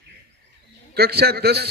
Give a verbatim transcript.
कक्षा दस